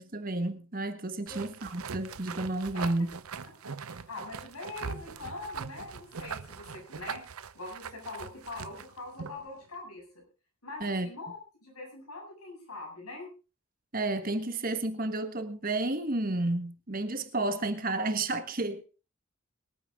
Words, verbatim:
também. Ai, tô sentindo falta de tomar um vinho. Ah, mas de vez em quando, né? Não sei se você, né? Como você falou que parou por causa da dor de cabeça. Mas é É, bom, de vez em quando, quem sabe, né? é, tem que ser assim quando eu tô bem, bem disposta a encarar a enxaqueca.